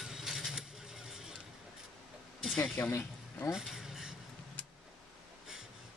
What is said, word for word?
He's gonna kill me. No?